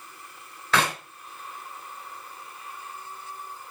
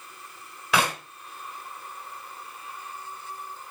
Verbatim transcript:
(no speech)